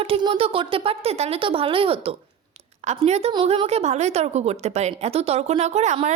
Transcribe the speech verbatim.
ঠিক মতো করতে পারতে তাহলে তো ভালোই হতো। আপনি হয়তো মুখে মুখে ভালোই তর্ক করতে পারেন, এত তর্ক না করে আমার